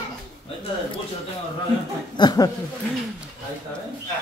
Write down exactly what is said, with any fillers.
Ahorita del pucho lo tengo agarrado. Ahí está, ¿ven?